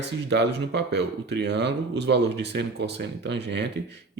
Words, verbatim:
esses dados no papel, o triângulo, os valores de seno, cosseno e tangente